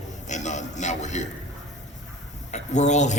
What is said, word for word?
and uh, now we're here. We're all here.